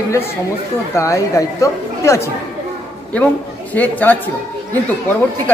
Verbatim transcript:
টেবিলের সমস্ত দায় দায়িত্ব দেওয়া ছিল এবং সে চালাচ্ছিল, কিন্তু পরবর্তীকালে